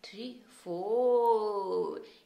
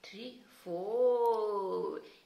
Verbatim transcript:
three, four.